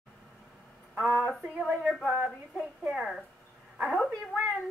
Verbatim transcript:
Uh, see you later, Bob. You take care. I hope he wins.